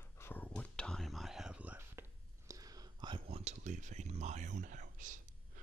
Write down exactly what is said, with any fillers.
For what time I have left, I want to live in my own house,